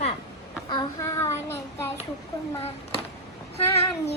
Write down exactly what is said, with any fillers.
เอาห้าร้อยในใจชุบขึ้นมาห้า